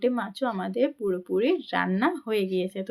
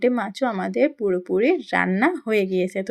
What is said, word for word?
মাছও আমাদের পুরোপুরি রান্না হয়ে গিয়েছে।